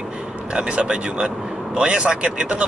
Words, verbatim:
Kamis sampai Jumat. Pokoknya sakit itu